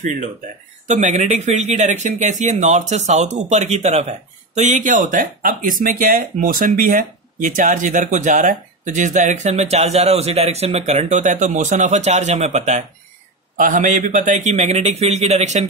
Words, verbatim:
Field होता है। तो मैग्नेटिक फील्ड की डायरेक्शन कैसी है, नॉर्थ से साउथ ऊपर की तरफ है। तो ये क्या होता है, अब इसमें क्या है, मोशन भी है, ये चार्ज इधर को जा रहा है, तो जिस डायरेक्शन में चार्ज जा रहा है उसी डायरेक्शन में करंट होता है। तो मोशन ऑफ अ चार्ज हमें पता है, और हमें ये भी पता है कि मैग्नेटिक फील्ड की डायरेक्शन